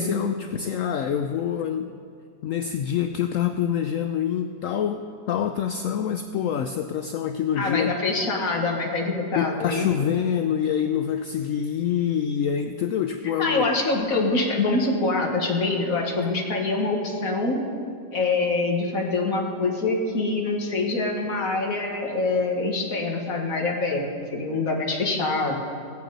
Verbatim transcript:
Tipo assim, ah, eu vou... Nesse dia aqui eu tava planejando ir em tal, tal atração, mas, pô, essa atração aqui no Ah, vai dia estar fechada, vai estar tá esgotada. chovendo e aí não vai conseguir ir, e aí, entendeu? Tipo, é Ah, eu um... acho que eu, que eu buscaria, vamos supor, ah, tá chovendo, eu acho que eu buscaria uma opção é, de fazer uma coisa que não seja numa área é, externa, sabe? Uma área aberta, seria um lugar mais fechado.